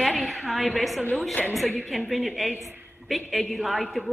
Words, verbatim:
very high resolution, so you can print it as big as you like to